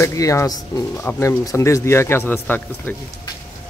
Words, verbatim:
कि यहाँ आपने संदेश दिया, क्या व्यवस्था किस तरह की?